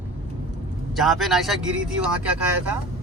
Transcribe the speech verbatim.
जहाँ पे नायशा गिरी थी वहाँ क्या खाया था?